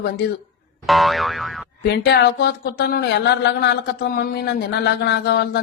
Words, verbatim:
ಬಂದಿದ್ದು ಪೇಂಟೆ ಅಳ್ಕೋತ್ ಕೂತ ನೋಡಿ ಎಲ್ಲಾರ ಲಗ್ನ ಆಲಕತ್ತದ ಮಮ್ಮಿ ನಂದ್ ಇನ್ನ ಲಗ್ನ ಆಗವಲ್ದ